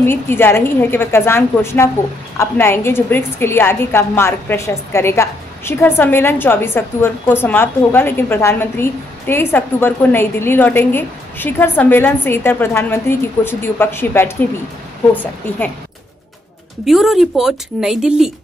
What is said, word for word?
उम्मीद की जा रही है कि वे कजान घोषणा को अपनाएंगे, जो ब्रिक्स के लिए आगे का मार्ग प्रशस्त करेगा। शिखर सम्मेलन चौबीस अक्टूबर को समाप्त होगा, लेकिन प्रधानमंत्री तेईस अक्टूबर को नई दिल्ली लौटेंगे। शिखर सम्मेलन से इतर प्रधानमंत्री की कुछ द्विपक्षीय बैठकें भी हो सकती हैं। ब्यूरो रिपोर्ट, नई दिल्ली।